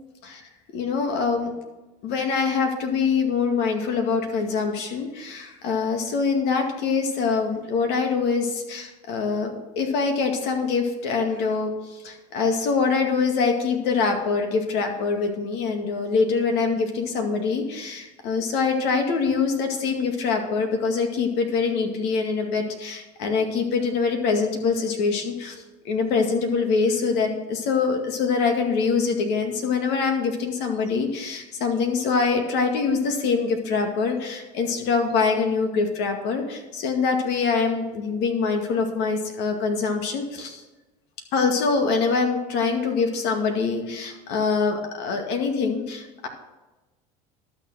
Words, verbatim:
you know um, when I have to be more mindful about consumption, uh, so in that case, um, what I do is, uh, if I get some gift, and uh, uh, so what I do is I keep the wrapper gift wrapper with me, and uh, later when I'm gifting somebody, uh, so I try to reuse that same gift wrapper, because I keep it very neatly and in a bit, and I keep it in a very presentable situation, in a presentable way, so that so so that I can reuse it again. So whenever I'm gifting somebody something, so I try to use the same gift wrapper instead of buying a new gift wrapper. So in that way I am being mindful of my uh, consumption. Also, whenever I'm trying to gift somebody uh, uh, anything,